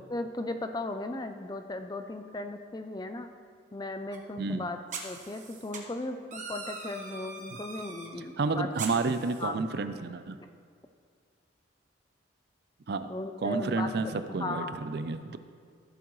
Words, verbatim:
तो तुझे पता होगा ना, दो दो तीन फ्रेंड उसके भी है ना, मैं मेरे से उनसे हम्म। बात होती है, तो तू उनको भी कांटेक्ट कर लो, उनको भी हाँ मतलब बात। हमारे जितने हाँ कॉमन फ्रेंड्स हैं ना, हाँ तो उनसे कॉमन फ्रेंड्स बात हैं, कर, सबको इनवाइट हाँ कर देंगे तो।